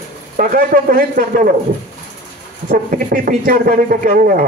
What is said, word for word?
ताकाय तो कहीच सांगतलो सो पी पी पीचेर ताणी ते केल्ले आहा